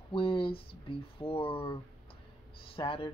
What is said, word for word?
quiz before Saturday.